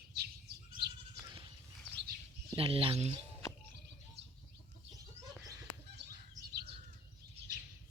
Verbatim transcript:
ด้านหลัง